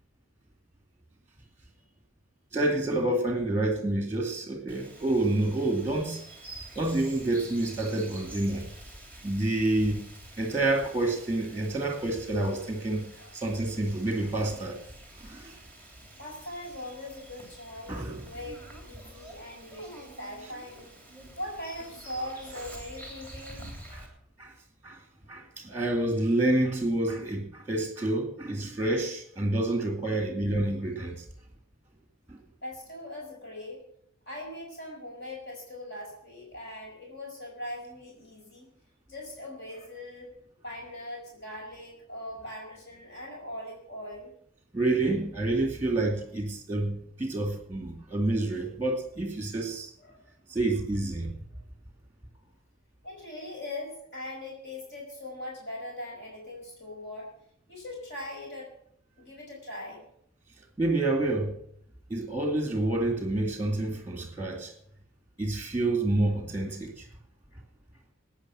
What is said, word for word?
Child, it's all about finding the right mix. Just okay. Oh no! Oh, don't don't even get me started on dinner. The entire question, internal question, I was thinking something simple, maybe pasta. Pasta is always a good choice, quick, easy, and really satisfying. What kind of sauce were you thinking? I was leaning towards a pesto. It's fresh and doesn't require a million ingredients. Pesto is great. I made some homemade pesto last week and it was surprisingly easy. Just a basil, pine nuts, garlic, uh, parmesan, and olive oil. Really, I really feel like it's a bit of um, a misery. But if you say say it's easy, It really is, and it tasted so much better than anything store bought. You should try it, a, give it a try. maybe I will. It's always rewarding to make something from scratch. It feels more authentic.